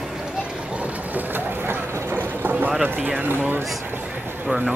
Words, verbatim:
A lot of the animals were no